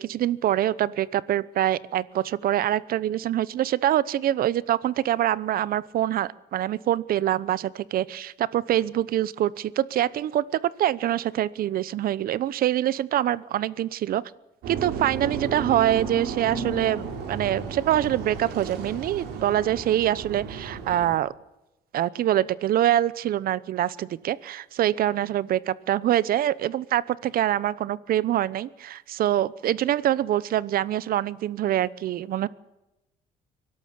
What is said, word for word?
কিছুদিন পরে ওটা ব্রেকআপের প্রায় এক বছর পরে আর একটা রিলেশন হয়েছিল। সেটা হচ্ছে কি ওই যে তখন থেকে আবার আমরা আমার ফোন মানে আমি ফোন পেলাম বাসা থেকে, তারপর ফেসবুক ইউজ করছি, তো চ্যাটিং করতে করতে একজনের সাথে আর কি রিলেশন হয়ে গেল, এবং সেই রিলেশনটা আমার অনেকদিন ছিল। কিন্তু ফাইনালি যেটা হয় যে সে আসলে মানে সেটাও আসলে ব্রেকআপ হয়ে যায়। মেনলি বলা যায় সেই আসলে আহ কি বলে এটাকে লয়াল ছিল না আর কি লাস্টের দিকে। সো এই কারণে আসলে ব্রেকআপটা হয়ে যায়, এবং তারপর থেকে আর আমার কোনো প্রেম হয় নাই। সো এর জন্য আমি তোমাকে বলছিলাম যে আমি আসলে অনেকদিন ধরে আর কি মনে